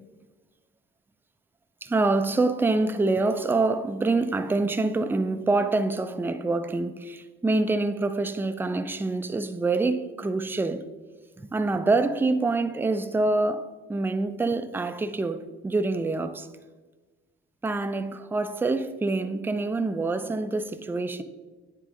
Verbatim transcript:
I also think layoffs or bring attention to importance of networking. Maintaining professional connections is very crucial. Another key point is the mental attitude during layoffs. Panic or self blame can even worsen the situation.